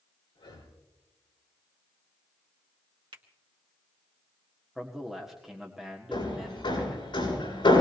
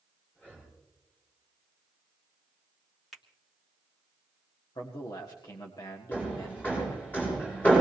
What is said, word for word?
From the left came a band of men.